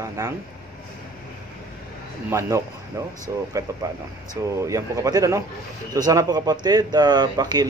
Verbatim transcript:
ng manok, no? So kahit pa paano. So yan po kapatid, ano? So sana po kapatid, uh, paki